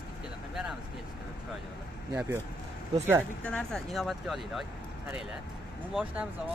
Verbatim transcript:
Ikkala qilib beramiz, kelishtirib chiroyli qilib. Gap yo'q. Do'stlar, bitta narsa inobatga olinglar, qaranglar. Bu mashinamiz